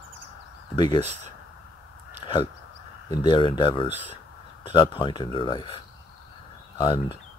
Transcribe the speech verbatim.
the biggest help in their endeavours to that point in their life. And